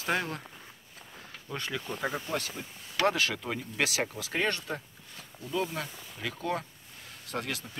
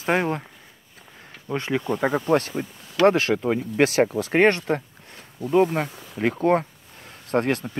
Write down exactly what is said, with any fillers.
ставила. Очень легко. Так как пластиковые вкладыши, то без всякого скрежета. Удобно, легко. Соответственно,